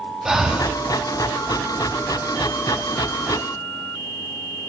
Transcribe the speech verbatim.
(no speech)